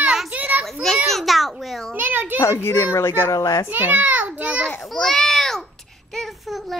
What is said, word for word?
Alaska. Do the flute. This is not Will. No, no, do oh, the you flute. Didn't really go to Alaska. No, do well, the flute. What? Do the flute.